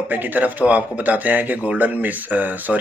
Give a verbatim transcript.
की तरफ तो आपको बताते हैं कि गोल्डन मिस सॉरी